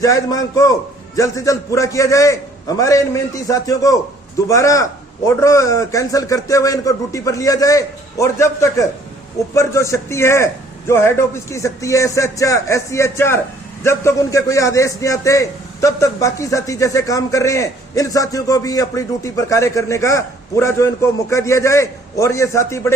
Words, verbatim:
जायज मांग को जल्द से जल्द पूरा किया जाए। हमारे इन मेहनती साथियों को दोबारा ऑर्डर कैंसिल करते हुए इनको ड्यूटी पर लिया जाए और जब तक ऊपर जो शक्ति है, जो हेड ऑफिस की शक्ति है, S H R, S C H R, जब तक उनके कोई आदेश नहीं आते तब तक बाकी साथी जैसे काम कर रहे हैं इन साथियों को भी अपनी ड्यूटी पर कार्य करने का पूरा जो इनको मौका दिया जाए। और ये साथी बड़े